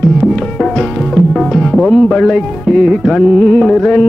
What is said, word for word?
பொம்பளைக்கு கண்ணு